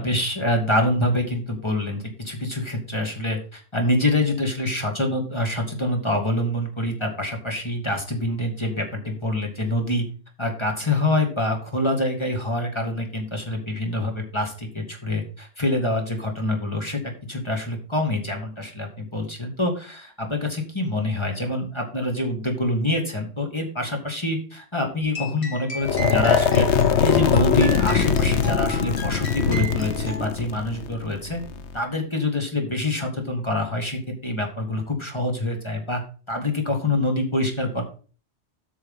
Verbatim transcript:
বেশ আ দারুণভাবে কিন্তু বললেন যে কিছু, কিছু ক্ষেত্রে আসলে আ নিজেরাই যদি আসলে সচেন আ সচেতনতা অবলম্বন করি, তার পাশাপাশি ডাস্টবিনের যে ব্যাপারটি বললেন যে নদী আ কাছে হওয়ায় বা খোলা জায়গায় হওয়ার কারণে কিন্তু আসলে বিভিন্নভাবে প্লাস্টিকের ছুঁড়ে ফেলে দেওয়ার যে ঘটনাগুলো, সেটা কিছুটা আসলে কমে যেমনটা আসলে আপনি বলছিলেন। তো আপনার কাছে কি মনে হয়? যেমন আপনারা যে উদ্যোগগুলো নিয়েছেন, তো এর পাশাপাশি আ আপনি কি কখনো মনে করেছেন যারা আসলে এই যে নদীর আশেপাশে যারা আসলে বসতি গড়ে তুলেছে বা যে মানুষগুলো রয়েছে, তাদেরকে যদি আসলে বেশি সচেতন করা হয়, সেক্ষেত্রে এই ব্যাপারগুলো খুব সহজ হয়ে যায় বা তাদেরকে কখনো নদী পরিষ্কার করা